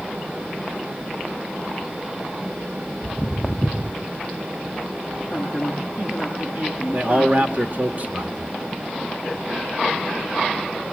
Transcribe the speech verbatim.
They all wrap their cloaks around.